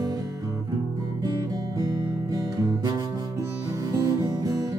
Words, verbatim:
(no speech)